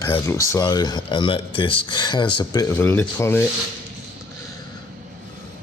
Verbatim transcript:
Pad looks low, and that disc has a bit of a lip on it.